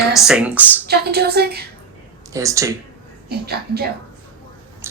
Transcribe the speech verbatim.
Uh, Sinks. Jack and Jill sink? Here's two. Yeah, Jack and Jill.